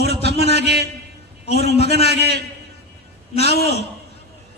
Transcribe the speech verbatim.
ಅವರ ತಮ್ಮನಾಗಿ ಅವರ ಮಗನಾಗಿ ನಾವು